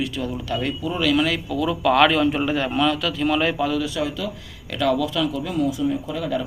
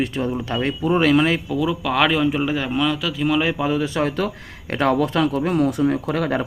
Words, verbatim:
বৃষ্টিপাতগুলো থাকবে। এই পুরো মানে এই পুরো পাহাড়ি অঞ্চলটা মনে অর্থাৎ হিমালয়ের পাদদেশে হয়তো এটা অবস্থান করবে মৌসুমী অক্ষরেখা, যার